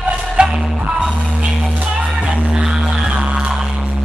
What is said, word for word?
(no speech)